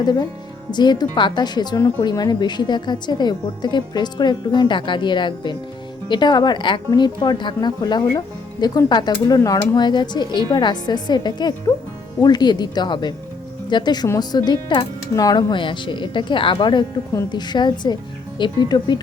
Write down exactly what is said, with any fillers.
দেবেন। যেহেতু পাতা সেজন্য পরিমাণে বেশি দেখাচ্ছে, তাই ওপর থেকে প্রেস করে একটুখানি ঢাকা দিয়ে রাখবেন। এটাও আবার এক মিনিট পর ঢাকনা খোলা হলো। দেখুন পাতাগুলো নরম হয়ে গেছে। এইবার আস্তে আস্তে এটাকে একটু উল্টিয়ে দিতে হবে যাতে সমস্ত দিকটা নরম হয়ে আসে। এটাকে আবারও একটু খুন্তির সাহায্যে এপিট ওপিট